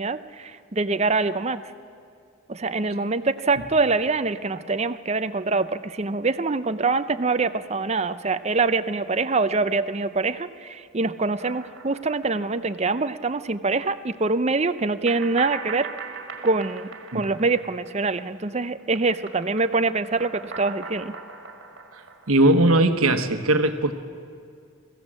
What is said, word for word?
de llegar a algo más. O sea, en el momento exacto de la vida en el que nos teníamos que haber encontrado, porque si nos hubiésemos encontrado antes no habría pasado nada. O sea, él habría tenido pareja o yo habría tenido pareja y nos conocemos justamente en el momento en que ambos estamos sin pareja y por un medio que no tiene nada que ver con, con los medios convencionales. Entonces es eso, también me pone a pensar lo que tú estabas diciendo. ¿Y uno ahí qué hace? ¿Qué respuesta?